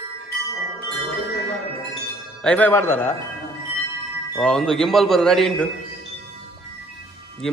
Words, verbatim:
Wifi ಮಾಡ್ತಾರಾ? ಒಂದು gimbal ಬರು ರೆಡಿ ಉಂಟು.